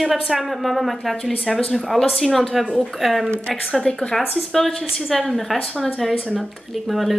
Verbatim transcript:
heb samen met mama, maar ik laat jullie zelfs nog alles zien, want we hebben ook um, extra decoratiespulletjes gezet in de rest van het huis en dat leek me wel leuk